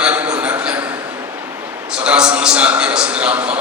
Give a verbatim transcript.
Saudara semisal dia Rasul